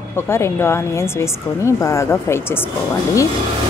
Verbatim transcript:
ఒక రెండు ఆనియన్స్ వేసుకొని బాగా ఫ్రై చేసుకోవాలి.